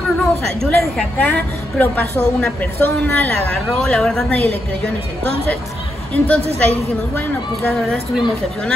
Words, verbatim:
No, no, o sea, yo la dejé acá, pero pasó una persona, la agarró, la verdad nadie le creyó en ese entonces. Entonces ahí dijimos, bueno, pues la verdad estuvimos decepcionados.